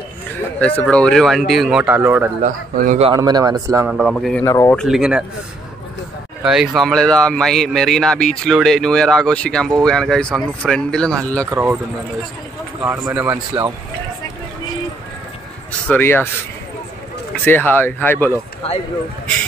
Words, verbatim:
ഇവിടെ ഒരു വണ്ടിയും ഇങ്ങോട്ട് അലോഡല്ല. നിങ്ങൾക്ക് കാണുമ്പോൾ തന്നെ മനസ്സിലാകുന്നുണ്ടോ, നമുക്കിങ്ങനെ റോഡിലിങ്ങനെ. ഗൈസ് നമ്മളിതാ മൈ മെറീന ബീച്ചിലൂടെ ന്യൂ ഇയർ ആഘോഷിക്കാൻ പോവുകയാണ് ഗൈസ്. അങ്ങ് ഫ്രണ്ടിൽ നല്ല ക്രൗഡ് ഉണ്ട് ഗൈസ്, കാണുമ്പോൾ തന്നെ മനസ്സിലാവും. Riyas say hi hi ബോലോ. Hi bro.